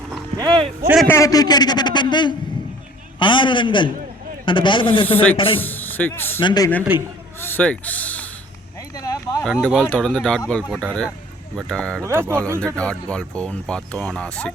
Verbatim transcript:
சிறப்பாக தூக்கி அடிக்கப்பட்ட பந்து ஆறு ரன்கள். அந்த பால் கொஞ்சம் படை. நன்றி நன்றி. சிக்ஸ். ரெண்டு பால் தொடர்ந்து டாட் பால் போட்டார். பட் அடுத்த பால் வந்து டாட் பால் போகும்னு பார்த்தோம். ஆனால்